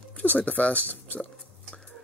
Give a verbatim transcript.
just like the Fast. So